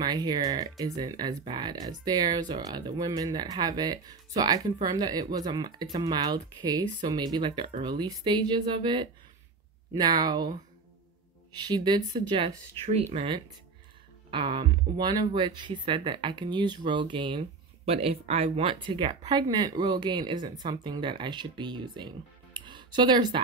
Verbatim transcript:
my hair isn't as bad as theirs or other women that have it. So I confirmed that it was a, it's a mild case. So maybe like the early stages of it. Now, she did suggest treatment. Um, one of which she said that I can use Rogaine. But if I want to get pregnant, Rogaine isn't something that I should be using. So there's that.